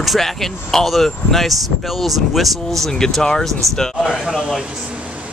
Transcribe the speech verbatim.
tracking, all the nice bells and whistles and guitars and stuff. Alright, kind of like just